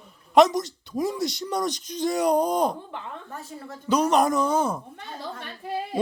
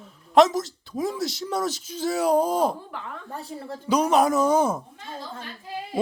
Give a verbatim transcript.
아니 뭐 돈 없는데 십만 원씩 주세요. 너무 많아. 맛있는 거 좀. 너무 많아. 엄마 너무 많대.